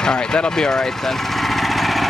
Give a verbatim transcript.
All right, that'll be all right then.